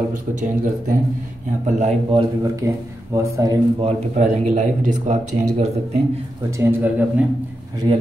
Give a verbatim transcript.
उसको चेंज करते हैं। यहाँ पर लाइव वॉलपेपर के बहुत सारे वॉलपेपर आ जाएंगे लाइव, जिसको आप चेंज कर सकते हैं और चेंज करके अपने रियल